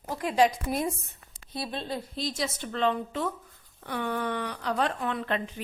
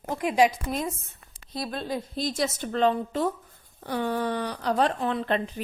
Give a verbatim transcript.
Okay, that means he he just belonged to uh, our own country.